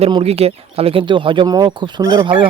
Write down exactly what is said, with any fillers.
মুরগিকে, তাহলে কিন্তু হজমও খুব সুন্দরভাবে